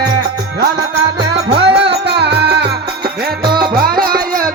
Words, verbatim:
રલતા ને ભયતા મેં તો ભરાય